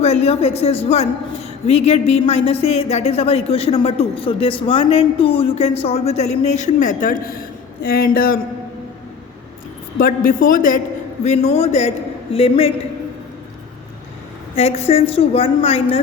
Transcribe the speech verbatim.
value of x is one, we get b minus a, that is our equation number two. So this one and two you can solve with elimination method, and uh, but before that we know that limit x tends to one minus